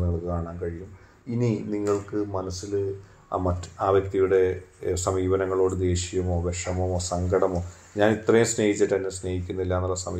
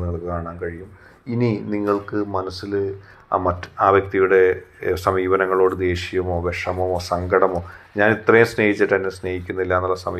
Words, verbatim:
നിങ്ങൾക്ക് കാണാൻ കഴിയും. ഇനി നിങ്ങൾക്ക് മനസ്സിൽ ആ മറ്റ് ആ വ്യക്തിയുടെ സമീപനങ്ങളോട് ദേഷ്യമോ വിഷമമോ സങ്കടമോ, ഞാൻ ഇത്രയും സ്നേഹിച്ചിട്ട് എന്നെ സ്നേഹിക്കുന്നില്ല എന്നുള്ള സമയം